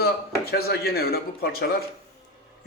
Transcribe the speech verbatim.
Keza yine öyle bu parçalar